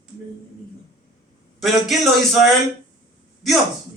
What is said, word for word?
¿Pero quién lo hizo a él? Dios.